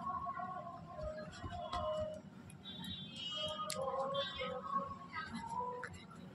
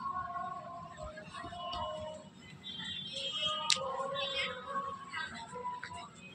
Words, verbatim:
(no speech)